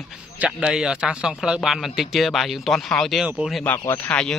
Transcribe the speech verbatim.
chặt đây sang sông phơi ban mình tiệt chơi bà dưỡng toàn hỏi tiếng ở phố thì bà có thay dưỡng